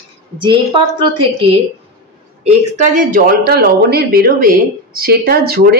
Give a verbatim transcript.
যে পাত্র থেকে এক্সট্রা যে জলটা লবণের বেরোবে সেটা ঝরে